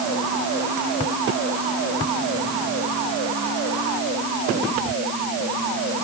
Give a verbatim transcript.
(no speech)